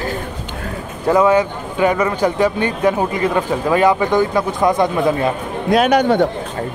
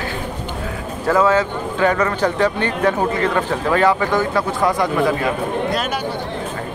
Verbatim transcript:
चलो भाई अब ट्रैवलर में चलते हैं अपनी, देन होटल की तरफ चलते हैं भाई। यहाँ पे तो इतना कुछ खास आज मज़ा नहीं आया, नहीं आया ना आज मज़ा।